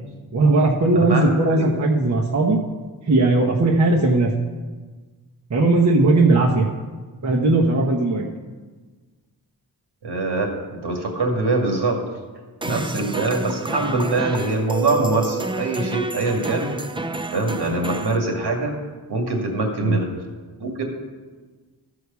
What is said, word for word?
وانا بعرف كل ما انزل تمام. الكوره مثلا في حجز مع اصحابي، يا يوقفوا لي حارس يا مدافع، غالبا بنزل مهاجم بالعافيه، بهدده مش هعرف انزل مهاجم. آه، انت بتفكرني بيها بالظبط، نفس الكلام. بس الحمد لله يعني هي الموضوع ممارسة، أي شيء أيا كان، فاهم يعني لما تمارس الحاجة ممكن تتمكن منها. ممكن